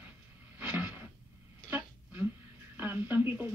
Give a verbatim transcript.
Um, some people